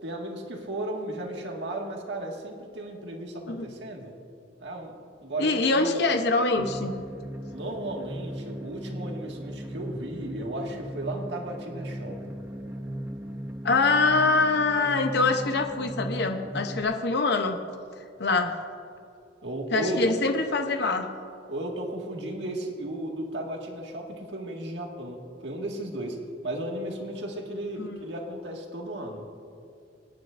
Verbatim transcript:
Tem amigos que foram, já me chamaram, mas, cara, é sempre tem um imprevisto acontecendo. Né? Agora, e, e onde que é, geralmente? Normalmente, o último Anime Summit que eu vi, eu acho que foi lá no Tabatinga Shopping. Ah, então acho que eu já fui, sabia? Acho que eu já fui um ano lá. Ou, eu acho ou, que eles sempre fazem lá. Ou eu tô confundindo esse, o do Tabatinga Shopping, que foi no mês de Japão. Foi um desses dois. Mas o Anime Summit eu sei que ele, hum. que ele acontece todo ano.